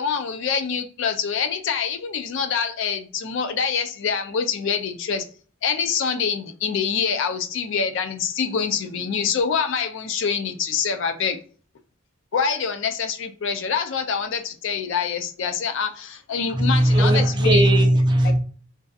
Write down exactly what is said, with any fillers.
one will wear new cloth o. Anytime, even if it's not that um tomorrow that yesterday I'm going to wear the dress, any Sunday in the in the year I will still wear it and it's still going to be new. So who am I even showing it to sef abeg? Why the unnecessary pressure? That's what I wanted to tell you that yesterday. I said ah imagine I wanted to wear Okay. like